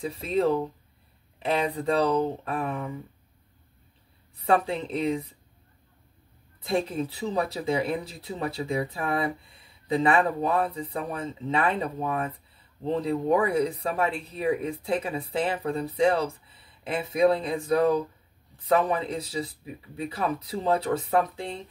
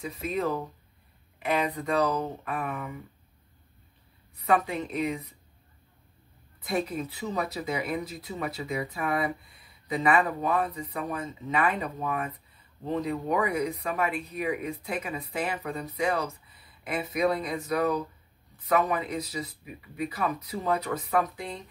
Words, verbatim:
to feel as though um, something is taking too much of their energy, too much of their time. The Nine of Wands is someone, Nine of Wands, Wounded Warrior is somebody here is taking a stand for themselves and feeling as though someone is just become too much, or something